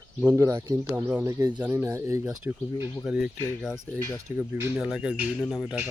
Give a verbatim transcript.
বন্ধুরা, কিন্তু আমরা অনেকেই জানি না এই গাছটি খুবই উপকারী একটি গাছ। এই গাছটিকে বিভিন্ন এলাকায় বিভিন্ন নামে ডাকা